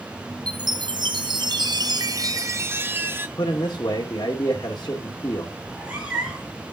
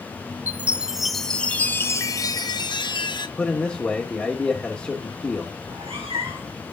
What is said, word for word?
Put in this way, the idea had a certain feel.